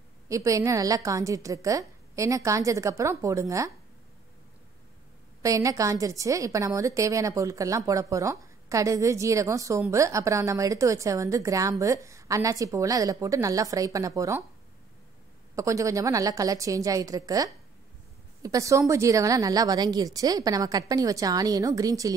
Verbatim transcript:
இப்போ எண்ணெய் நல்லா காஞ்சிட்டு இருக்கு. எண்ணெய் காஞ்சதுக்கு அப்புறம் போடுங்க. இப்போ எண்ணெய் காஞ்சிருச்சு. இப்போ நம்ம வந்து தேவையான பொருட்கள்லாம் போட போறோம். கடுகு, ஜீரகம், சோம்பு, அப்புறம் நம்ம எடுத்து வச்ச வந்து கிராம்பு, அன்னாச்சி பூவெல்லாம் இதில் போட்டு நல்லா ஃப்ரை பண்ண போறோம். இப்போ கொஞ்சம் கொஞ்சமாக நல்லா கலர் சேஞ்ச் ஆகிட்டு இருக்கு. இப்போ சோம்பு ஜீரகம்லாம் நல்லா வதங்கிருச்சு. இப்போ நம்ம கட் பண்ணி வச்ச ஆனியனும் கிரீன் சில்லி